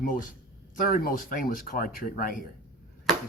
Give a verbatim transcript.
most third most famous card trick right here.